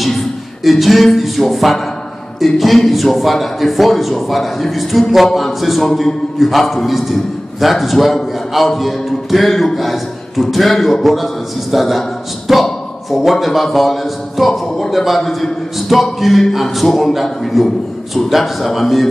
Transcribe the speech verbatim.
chief. A chief is your father. A king is your father. A phone is your father. If he stood up and said something, you have to listen. That is why we are out here to tell you guys, to tell your brothers and sisters that stop for whatever violence, stop for whatever reason, stop killing and so on that we know. So that is our main